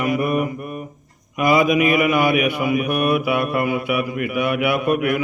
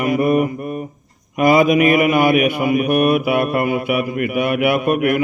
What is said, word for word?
ਆਦ ਨੀਲ ਨਾਰਿ ਸੰਭੋ ਤਾ ਖਮ ਚਤ ਭੀਤਾ ਜਾ ਕੋ